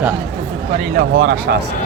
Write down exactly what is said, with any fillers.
প্রচুর করে এগুলো হওয়ার আশা আছে।